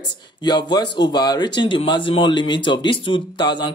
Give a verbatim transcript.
You have voice over reaching the maximum limit of these two thousand